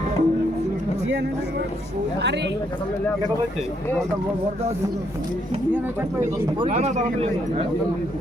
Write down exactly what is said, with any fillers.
আরে এটা বলছে